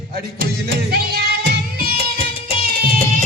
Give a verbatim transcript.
அடிக்குயிலே